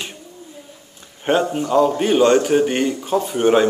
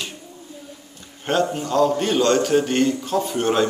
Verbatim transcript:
hörten auch die Leute, die Kopfhörer